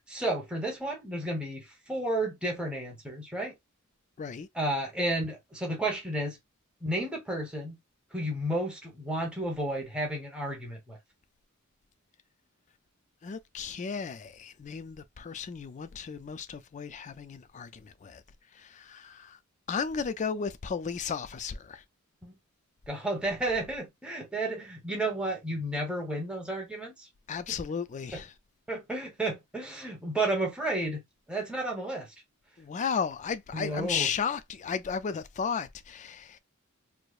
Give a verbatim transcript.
So for this one, there's going to be four different answers, right? Right. Uh, and so the question is, name the person who you most want to avoid having an argument with. Okay. Name the person you want to most avoid having an argument with. I'm going to go with police officer. Oh, that, that, you know what? You never win those arguments. Absolutely. But I'm afraid that's not on the list. Wow. I, I, I'm shocked. I, I would have thought